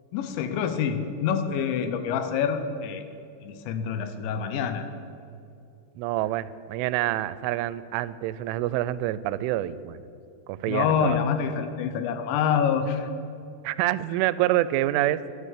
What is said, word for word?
No sé, creo que sí. No sé, eh, lo que va a ser eh, el centro de la ciudad mañana. No, bueno, mañana salgan antes, unas dos horas antes del partido y bueno, con fe ya. No, y además tenés que, sal- tenés que salir armados. Sí me acuerdo que una vez